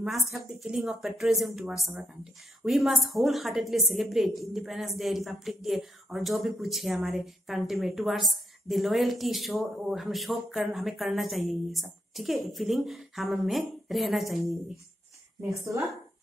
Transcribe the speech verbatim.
We must have the feeling of patriotism towards our country. We must wholeheartedly celebrate Independence Day, Republic Day और जो भी कुछ है हमारे कंट्री में towards the loyalty show हम शो कर हमें करना चाहिए ये सब, ठीक है, फीलिंग हम में रहना चाहिए। नेक्स्ट वाला